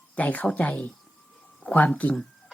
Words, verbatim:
ใจเข้าใจความจริง